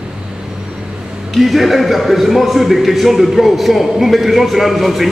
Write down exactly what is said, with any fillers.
Qu'ils aient un apaisement sur des questions de droit au fond. Nous maîtrisons cela, nous enseignons.